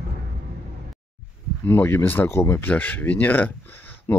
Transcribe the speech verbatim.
Многими знакомый пляж Венера.